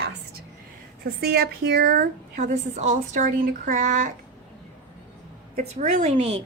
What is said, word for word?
fast. So see up here how this is all starting to crack? It's really neat.